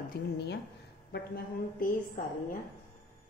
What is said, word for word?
करती हुन्नी आ, बट मैं हुण तेज़ कर रही हाँ